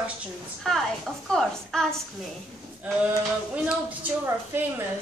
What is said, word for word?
questions. Hi, of course, ask me. Uh, we know that you are famous.